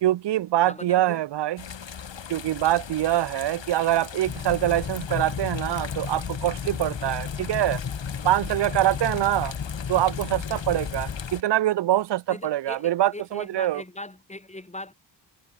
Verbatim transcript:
क्योंकि हाँ, बात यह बताइए। है भाई क्योंकि बात यह है कि अगर आप एक साल का लाइसेंस कराते हैं ना, तो आपको कॉस्टली पड़ता है, ठीक है? पाँच साल का कराते हैं ना, तो आपको सस्ता पड़ेगा। कितना भी हो तो बहुत सस्ता नहीं तो ए पड़ेगा। ए मेरी बात ए को समझ एक रहे बात हो? एक बात ए एक बात